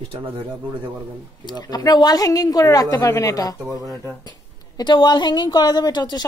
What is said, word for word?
স্ট্যান্ডার ধরে আপনি উঠাতে পারবেন, কিংবা আপনি ওয়াল হ্যাঙ্গিং করে রাখতে পারবেন। এটা রাখতে পারবেন, এটা এটা ওয়াল হ্যাঙ্গিং করা যাবে। এটা হচ্ছে